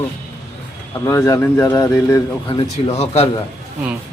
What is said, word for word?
আপনারা জানেন যারা রেলের ওখানে ছিল হকাররা,